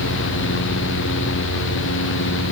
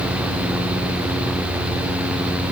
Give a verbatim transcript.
(no speech)